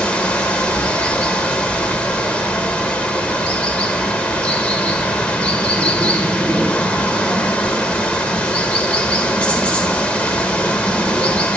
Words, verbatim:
(no speech)